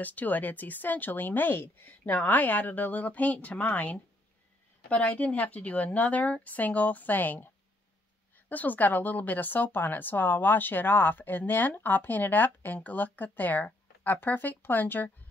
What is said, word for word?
to it. It's essentially made. Now, I added a little paint to mine, but I didn't have to do another single thing. This one's got a little bit of soap on it, so I'll wash it off, and then I'll paint it up, and look at there. A perfect plunger